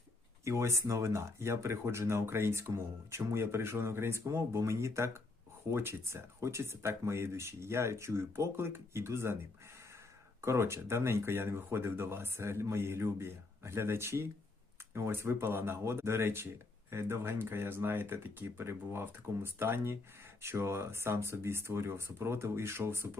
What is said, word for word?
І ось новина. Я переходжу на українську мову. Чому я перейшов на українську мову? Бо мені так хочеться. Хочеться так моєї душі. Я чую поклик, іду за ним. Коротше, давненько я не виходив до вас, мої любі глядачі. Ось випала нагода. До речі, довгенько я, знаєте, таки перебував в такому стані, що сам собі створював супротив і йшов супротив.